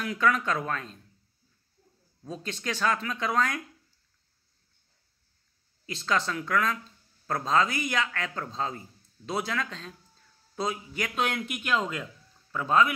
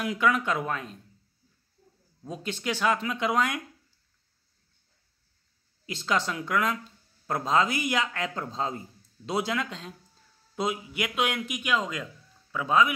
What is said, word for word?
अंकरण करवाएं, वो किसके साथ में करवाएं? इसका संकरण प्रभावी या अप्रभावी, दो जनक हैं, तो ये तो इनकी क्या हो गया, प्रभावी